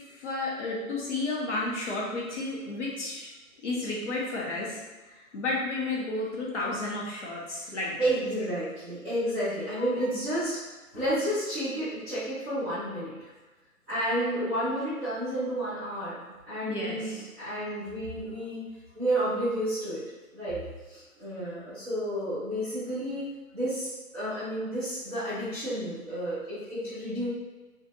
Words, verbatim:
for, uh, to see a one shot which is which is required for us, but we may go through thousand of shots like that. Exactly, exactly. I mean, it's just let's just check it, check it for one minute, and one minute turns into one hour, and Yes. we and we we we are oblivious to it, right? Uh, so basically, this uh, I mean, this the addiction uh, it it reduces